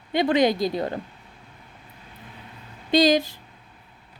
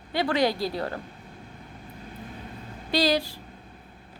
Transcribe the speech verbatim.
Ve buraya geliyorum. bir,